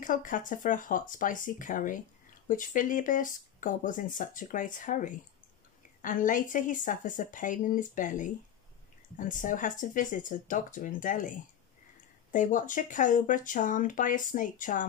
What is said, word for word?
Kolkata for a hot spicy curry, which Philippus gobbles in such a great hurry. And later he suffers a pain in his belly, and so has to visit a doctor in Delhi. They watch a cobra charmed by a snake charmer